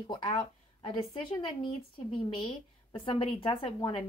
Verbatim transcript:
equal out a decision that needs to be made, but somebody doesn't want to